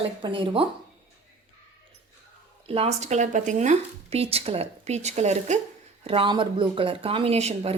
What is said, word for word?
Select பண்ணிடுவோம். Last colour பார்த்திங்கன்னா peach colour. Beach கலருக்கு ராமர் ப்ளூ கலர் காம்பினேஷன் பாருங்கள்.